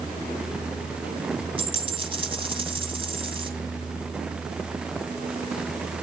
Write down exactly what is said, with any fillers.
(no speech)